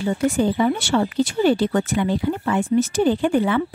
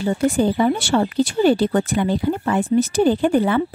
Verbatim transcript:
ছিল, তো সেই কারণে সব কিছু রেডি করছিলাম। এখানে পায়েস মিষ্টি রেখে দিলাম।